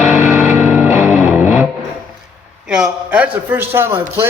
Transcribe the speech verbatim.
You know, that's the first time I played.